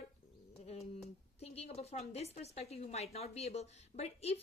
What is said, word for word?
um, thinking about from this perspective, you might not be able. But if